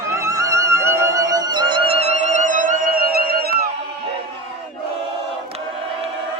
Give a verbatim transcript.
(no speech)